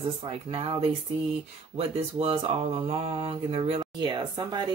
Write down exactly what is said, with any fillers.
it's like now they see what this was all along and they're realizing, yeah, somebody